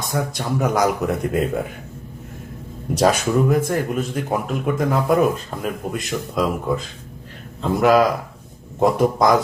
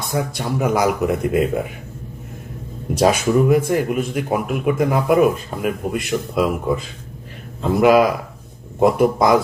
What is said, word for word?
মাছার চামড়া লাল করে দিবে। এবার যা শুরু হয়েছে এগুলো যদি কন্ট্রোল করতে না পারো, সামনের ভবিষ্যৎ ভয়ঙ্কর। আমরা গত পাঁচ